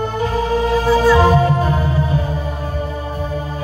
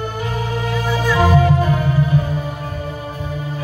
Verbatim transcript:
(no speech)